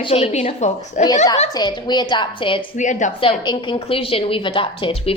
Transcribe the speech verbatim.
Filipino folks. We adapted. We adapted. We adapted. So in conclusion, we've adapted. We've